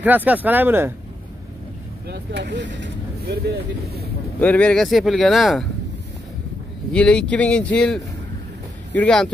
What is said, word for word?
Kraskasi qanday buni? Kraskasi bir berga sepilgan ha. Yili ikki minginchi yil yurgan